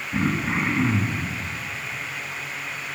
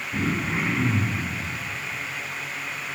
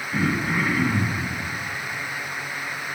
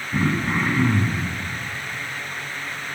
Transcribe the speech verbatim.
(no speech)